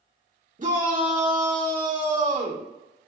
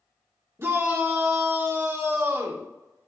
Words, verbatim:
Gol!